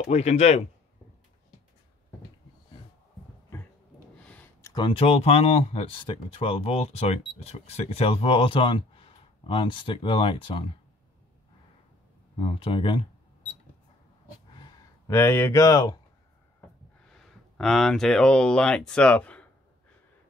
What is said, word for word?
we can do. Control panel, let's stick the twelve volt, sorry, stick the twelve volt on and stick the lights on. Oh, try again. There you go. And it all lights up.